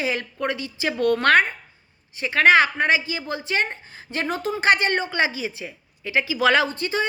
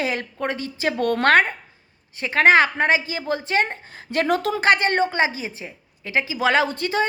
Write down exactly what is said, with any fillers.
Help করে দিচ্ছে বৌমার, সেখানে আপনারা গিয়ে বলছেন যে নতুন কাজের লোক লাগিয়েছে। এটা কি বলা উচিত হয়েছে?